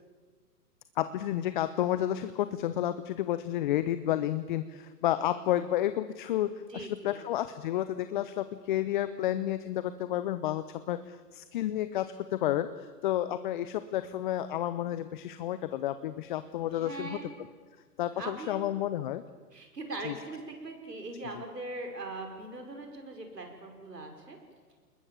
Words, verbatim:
আপনি যদি নিজেকে আত্মমর্যাদাশীল করতে চান, তাহলে আপনি যেটি বলেছেন যে Reddit বা LinkedIn বা Upwork বা এরকম কিছু জি, আসলে জি। প্ল্যাটফর্ম আছে যেগুলোতে দেখলে আসলে আপনি কেরিয়ার প্ল্যান নিয়ে চিন্তা করতে পারবেন বা হচ্ছে আপনার স্কিল নিয়ে কাজ করতে পারবেন। তো আপনার এইসব প্ল্যাটফর্মে আমার মনে হয় যে বেশি সময় কাটালে আপনি বেশি আত্মমর্যাদাশীল হতে হ্যাঁ, পারেন। তার পাশাপাশি আমাদের আমার মনে হয় কিন্তু জি, আরেকটা জি, জিনিস দেখবেন কি এই জি, যে জি। আমাদের আ বিনোদনের জন্য যে প্ল্যাটফর্ম গুলো আছে